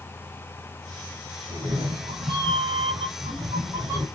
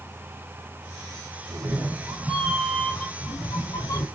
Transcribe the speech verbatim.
(no speech)